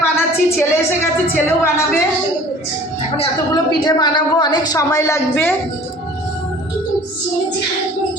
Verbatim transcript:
বানাচ্ছি, ছেলে এসে গেছে, ছেলেও বানাবে। এখন এতগুলো পিঠে বানাবো, অনেক সময় লাগবে।